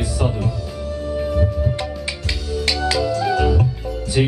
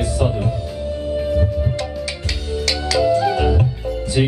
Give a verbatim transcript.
Sadu.